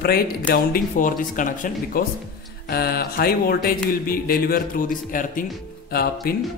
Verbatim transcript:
separate grounding for this connection because uh, high voltage will be delivered through this earthing uh, pin